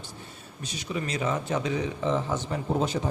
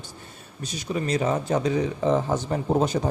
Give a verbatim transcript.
বিশেষ করে মেয়েরা যাদের হাজব্যান্ড প্রবাসে থাকে